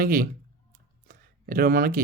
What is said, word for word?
কি এটার মানে কি